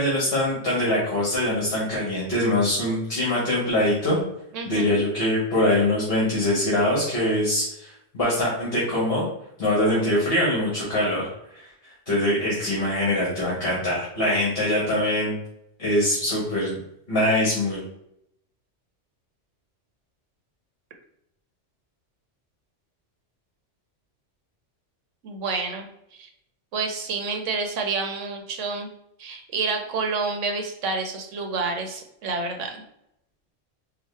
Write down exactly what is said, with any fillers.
Ya no están tan de la costa, ya no están calientes, más un clima templadito. Diría Ujú. yo que por ahí unos veintiséis grados, que es bastante cómodo. No vas a sentir frío ni mucho calor. Entonces el clima en general te va a encantar. La gente allá también es súper nice, muy... Bueno, pues sí me interesaría mucho ir a Colombia a visitar esos lugares, la verdad.